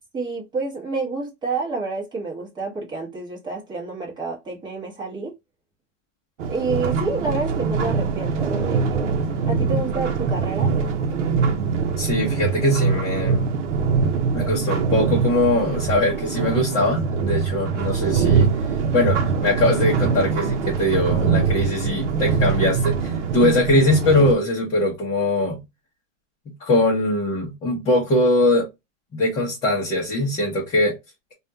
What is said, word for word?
Sí, pues me gusta, la verdad es que me gusta porque antes yo estaba estudiando mercadotecnia y me salí. Y sí, la verdad es que no me arrepiento de ello. ¿A ti te gusta tu carrera? Sí, fíjate que sí, me, me costó un poco como saber que sí me gustaba. De hecho, no sé si, bueno, me acabas de contar que sí que te dio la crisis y te cambiaste. Tuve esa crisis, pero se superó como con un poco de constancia, ¿sí? Siento que